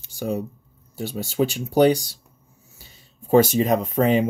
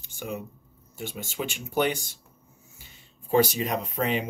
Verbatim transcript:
So there's my switch in place. Of course, you'd have a frame